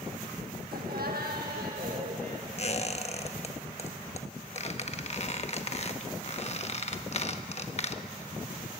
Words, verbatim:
(no speech)